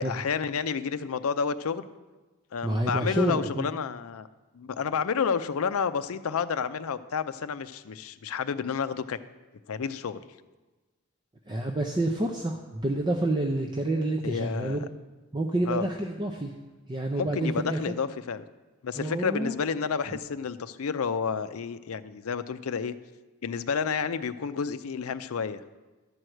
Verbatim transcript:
احيانا يعني بيجي لي في الموضوع دوت شغل. ما أم، هيبقى بعمله لو شغل شغلانه. اكيد. انا بعمله لو شغلانه بسيطه هقدر اعملها وبتاع، بس انا مش مش مش حابب ان انا اخده ككارير شغل. آه، بس فرصة بالإضافة للكارير اللي أنت يا شغاله، ممكن يبقى اه دخل إضافي يعني، ممكن وبعدين في يبقى دخل الآخر. اضافي فعلا. بس اه الفكره بالنسبه لي ان انا بحس ان التصوير هو ايه، يعني زي ما تقول كده ايه، بالنسبه لي انا يعني بيكون جزء فيه الهام شويه.